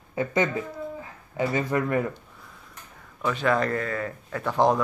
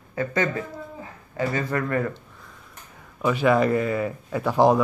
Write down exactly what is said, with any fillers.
es Pepe, es mi enfermero. O sea que estafado de